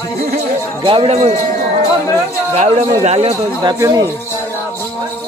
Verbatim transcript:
गावड़ा में गावड़ा में जालियां तो जाते नहीं।